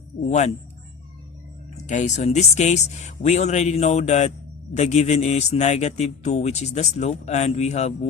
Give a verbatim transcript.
one. Okay, so in this case, we already know that the given is negative two, which is the slope, and we have